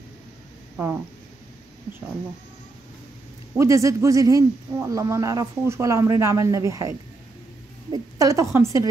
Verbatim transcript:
اه ما شاء الله. وده زيت جوز الهند والله ما نعرفوش ولا عمرنا عملنا بيه حاجه ب تلاتة وخمسين